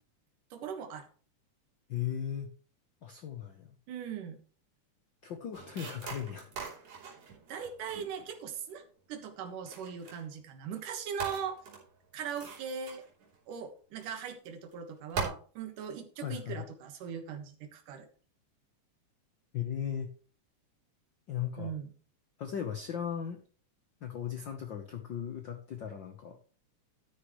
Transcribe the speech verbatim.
ところもある。へえ。あ、そうなんや。うん。曲ごとにかかるんや。だいたいね、結構スナックとかもそういう感じかな。昔のカラオケをなんか入ってるところとかは、うんといっきょくいくらとかそういう感じでかかる。えええ、なんか、うん、例えば知らん、なんかおじさんとかが曲歌ってたらなんか、